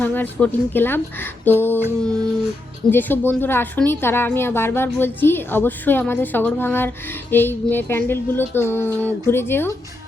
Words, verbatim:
ভাঙার sporting club. তো যেসব বন্ধুরা আসনি তারা আমি বারবার বলছি অবশ্যই আমাদের সগড়ভাঙার এই প্যান্ডেলগুলো তো ঘুরে যেও।